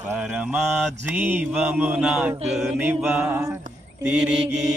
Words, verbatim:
పరమా జీవము నాకు నివా తిరిగి